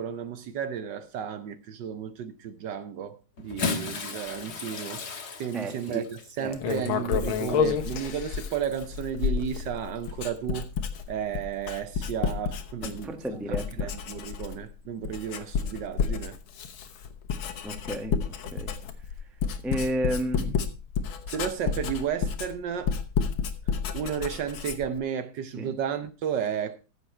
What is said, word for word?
colonna musicale in realtà mi è piaciuto molto di più Django di, di Tarantino, che mi eh, sembra sì. che sempre eh, l'unica se poi la canzone di Elisa Ancora tu eh, sia forse è dire anche lei, Morricone, non vorrei dire una stupidata di me. Ok, ok. Ehm... se no sempre di western, uno recente che a me è piaciuto sì. tanto è